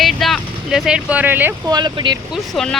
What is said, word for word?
Side தான் இந்த side போகிறதுலே கோலப்படி இருக்கும் சொன்னாங்க.